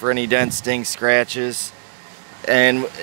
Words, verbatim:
for any dents, dings, scratches. And